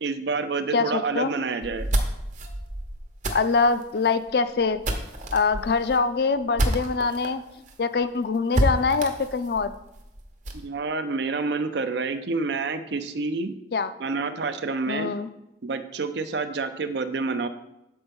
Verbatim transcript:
इस बार बर्थडे थोड़ा अलग मनाया जाए। अलग लाइक कैसे? आ, घर जाओगे बर्थडे मनाने या कहीं घूमने जाना है या फिर कहीं और? यार मेरा मन कर रहा है कि मैं किसी क्या? अनाथ आश्रम में बच्चों के साथ जाके बर्थडे मनाऊं।